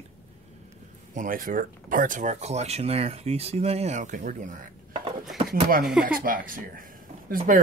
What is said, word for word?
One of my favorite parts of our collection there. Can you see that? Yeah, okay, we're doing all right. Let's move on to the next box here. This bear